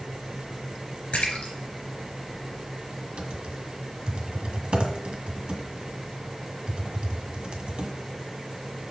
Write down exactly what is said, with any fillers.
(no speech)